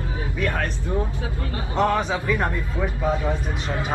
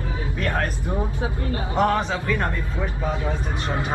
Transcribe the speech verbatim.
Wie heißt du? Sabrina. Oh, Sabrina, wie furchtbar, du hast jetzt schon